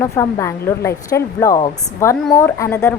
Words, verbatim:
from Bangalore Lifestyle Vlogs. One more another